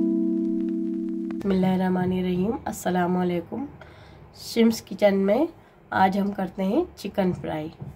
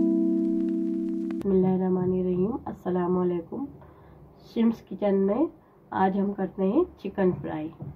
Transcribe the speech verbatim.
बिस्मिल्लाहिर्रहमानिर्रहीम, अस्सलामुअलैकुम। शिम्स किचन में आज हम करते हैं चिकन फ्राई।